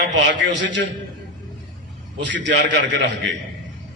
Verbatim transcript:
पा के उस उसकी तैयार करके रख गए।